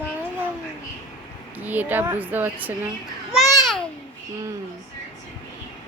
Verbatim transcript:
কি এটা বুঝতে পারছে না। হুম